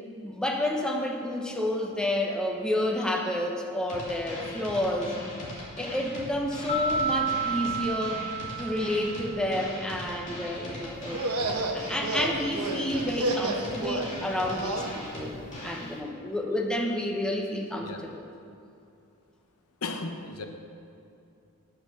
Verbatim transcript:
But when somebody shows their uh, weird habits or their flaws, it, it becomes so much easier to relate to them, and uh, you know, uh, and, and we feel very comfortable around these people, and you know, w- with them we really feel comfortable. Exactly. Exactly.